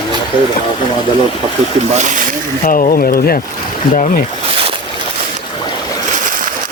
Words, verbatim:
Ano kayo, nakaka mga dalawang tatlong timbangan. Ah, oo, meron yan. Ang dami.